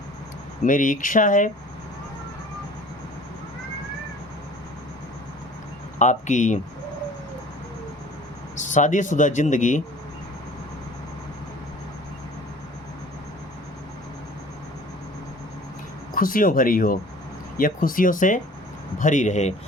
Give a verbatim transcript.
मेरी इच्छा है आपकी शादीशुदा ज़िंदगी खुशियों भरी हो या खुशियों से भरी रहे।